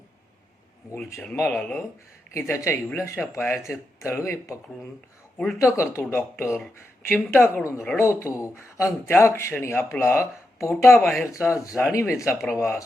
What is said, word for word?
मूल जन्माला आलं की त्याच्या इवल्याशा पायाचे तळवे पकडून उलटं करतो डॉक्टर, चिमटाकडून रडवतो आणि त्या क्षणी आपला पोटाबाहेरचा जाणीवेचा प्रवास